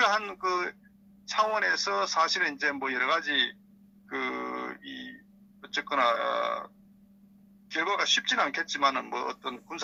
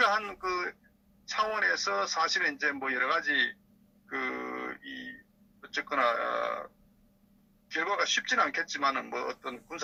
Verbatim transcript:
그러한 그 차원에서 사실은 이제 뭐 여러 가지 그 이 어쨌거나 결과가 쉽지는 않겠지만은 뭐 어떤 군사